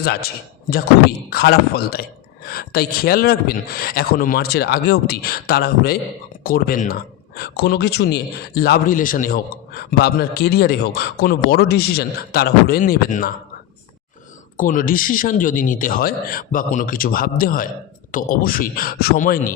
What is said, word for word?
আছে, যা খুবই খারাপ ফল দেয়। তাই খেয়াল রাখবেন, এখনও মার্চের আগে অবধি তাড়াহুড়ো করবেন না। কোনো কিছু নিয়ে লাভ রিলেশনে হোক বা আপনার কেরিয়ারে হোক, কোনো বড় ডিসিশন তাড়াহুড়ো নেবেন না। কোনো ডিসিশন যদি নিতে হয় বা কোনো কিছু ভাবতে হয় তো অবশ্যই সময় নিয়ে